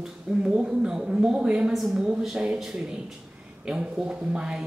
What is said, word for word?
O morro não, o morro é, mas o morro já é diferente. É um corpo mais